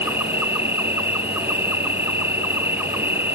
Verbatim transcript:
(no speech)